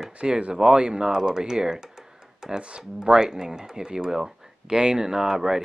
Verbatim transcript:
See, there's a volume knob over here. That's brightening, if you will. Gain knob right